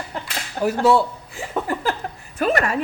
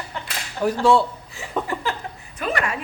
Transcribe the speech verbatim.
어, 이 정도. 정말 아니야.